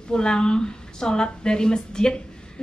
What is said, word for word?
pulang sholat dari masjid